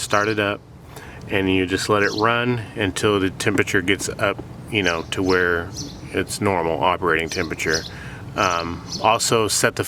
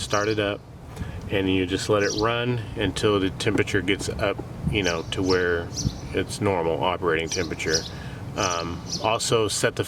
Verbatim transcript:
Start it up and you just let it run until the temperature gets up, you know, to where it's normal operating temperature. Um, also set the